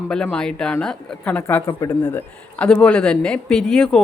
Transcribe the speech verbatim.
അമ്പലമായിട്ടാണ് കണക്കാക്കപ്പെടുന്നത്. അതുപോലെ തന്നെ പെരിയ